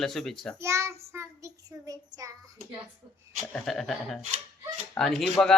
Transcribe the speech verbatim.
शुभेच्छा. आणि ही बघा